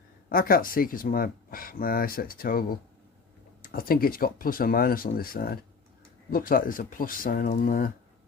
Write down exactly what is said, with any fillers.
I can't see because my, my eyesight's terrible. I think it's got plus or minus on this side. Looks like there's a plus sign on there.